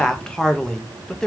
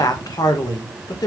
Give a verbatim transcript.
laughed heartily, but